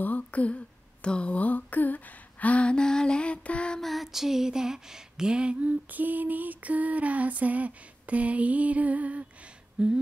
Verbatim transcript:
遠く遠く離れた街で元気に暮らせている、うん